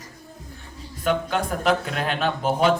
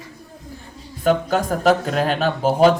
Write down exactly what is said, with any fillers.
सबका सतर्क रहना बहुत